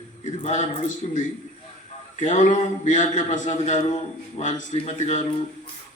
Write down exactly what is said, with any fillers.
ఇది బాగా నడుస్తుంది. కేవలం బిఆర్కే ప్రసాద్ గారు, వారి శ్రీమతి గారు,